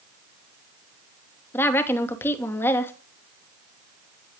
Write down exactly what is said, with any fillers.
But I reckon Uncle Pete won't let us.